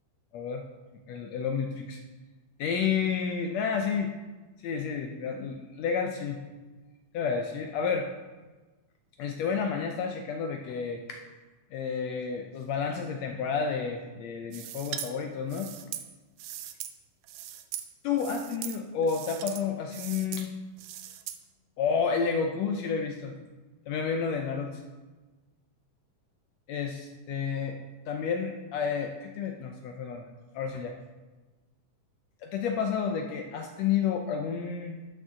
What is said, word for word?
A ver, el, el Omnitrix. Sí, nada, sí. Sí, sí. Legal, sí. Te voy a decir. A ver, este, hoy en la mañana estaba checando de que eh, los balances de temporada de, de, de mis juegos favoritos, ¿no? ¿Tú has tenido o te ha pasado así un... Oh, el de Goku sí lo he visto. También vi uno de Naruto. Este, también, eh, ¿qué te... No, se me fue nada. Ahora sí ya. ¿Te, te ha pasado de que has tenido algún